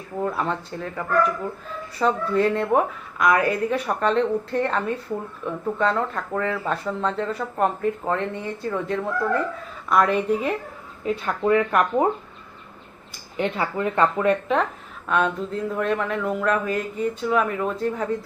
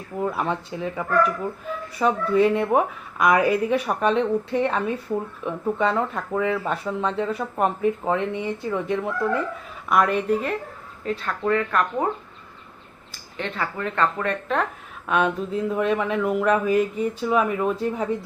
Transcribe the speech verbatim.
চোপড় আমার ছেলের কাপড় চোপড় সব ধুয়ে নেব। আর এদিকে সকালে উঠে আমি ফুল টুকানো ঠাকুরের বাসন মাজা সব কমপ্লিট করে নিয়েছি রোজের মতনই। আর এদিকে এই ঠাকুরের কাপড় এই ঠাকুরের কাপড় একটা দুদিন ধরে মানে নোংরা হয়ে গিয়েছিল, আমি রোজই ভাবি